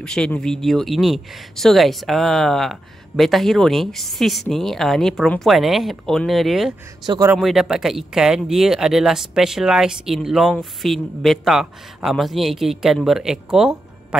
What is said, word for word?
description video ini. So guys, uh, Beta Hero ni, sis ni, uh, ni perempuan eh, owner dia. So korang boleh dapatkan ikan. Dia adalah specialized in long fin betta. uh, Maksudnya ikan-ikan berekor